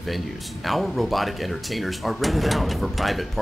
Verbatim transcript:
venues. Our robotic entertainers are rented out for private parties.